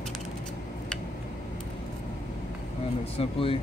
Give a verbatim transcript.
And it simply